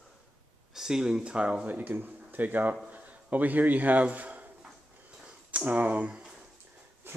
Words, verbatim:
ceiling tile that you can take out. Over here you have um,